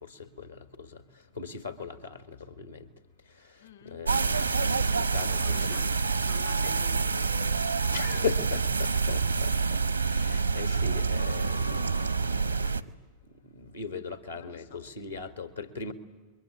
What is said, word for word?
forse è quella la cosa, come si fa con la carne probabilmente. Mm. Eh, la carne eh sì, eh, io vedo la carne consigliata per, prima